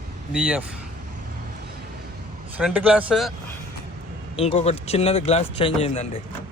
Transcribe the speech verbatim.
BF front glass ఇంకొక చిన్నది glass change అయిందండి.